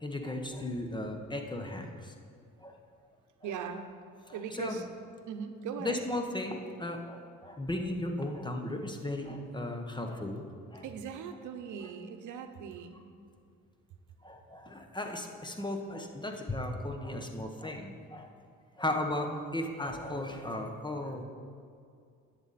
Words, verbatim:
in regards to uh, eco hacks. Yeah, because So mhm, go the ahead. small thing, uh, bringing your own tumbler is very uh, helpful. Exactly, exactly. Uh, it's a small, that's uh, only a small thing. How about if us all, uh, oh,